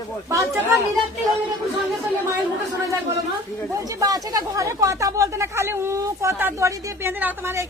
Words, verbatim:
বাচ্চাটা বিরক্তি হয়ে গেলে সঙ্গে সঙ্গে মায়ের মুখে শোনা যায় বলো না। বলছি বাচ্চাটা ঘরে কথা বলতে না, খালি উ কথা দড়ি দিয়ে বেঁধে রাখতে, মানে